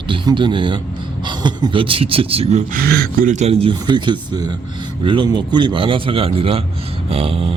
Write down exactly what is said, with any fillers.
힘드네요. 며칠째 지금 글을 짜는지 모르겠어요. 물론 뭐 꿀이 많아서가 아니라 어